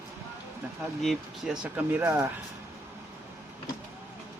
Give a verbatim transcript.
Nakagip siya sa kamera.